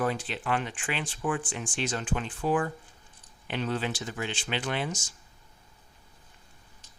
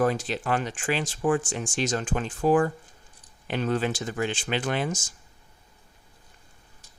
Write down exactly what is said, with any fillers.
going to get on the transports in C Zone twenty-four and move into the British Midlands.